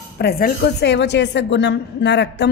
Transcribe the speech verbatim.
ప్రజలకు సేవ చేసే గుణం నా రక్తం